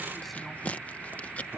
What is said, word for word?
sinon